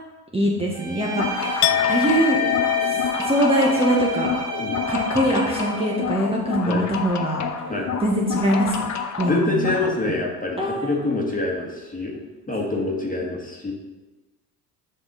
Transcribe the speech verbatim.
いいですね。やっぱああいう壮大空とかかっこいいアクション系とか映画館で見た方が全然違いますか？全然違いますね。やっぱり迫力も違いますし、まあ、音も違いますし。